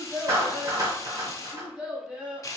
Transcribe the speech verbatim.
Go, go. You go, go.